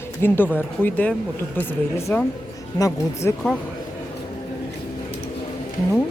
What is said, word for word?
Він доверху йде, отут без виріза, на гудзиках. Ну,